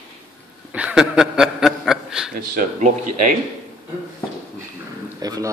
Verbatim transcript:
Dit is uh, blokje één. Even laten.